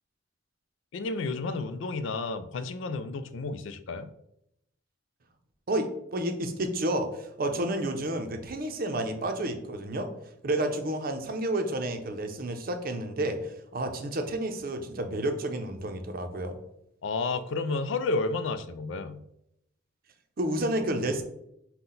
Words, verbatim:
삐님은 요즘 하는 운동이나 관심 가는 운동 종목 있으실까요? 어, 어 있, 있- 있죠. 어, 저는 요즘 그 테니스에 많이 빠져 있거든요. 그래가지고 한 삼 개월 전에 그 레슨을 시작했는데, 아, 진짜 테니스 진짜 매력적인 운동이더라고요. 아, 그러면 하루에 얼마나 하시는 건가요? 그 우선은 그 레슨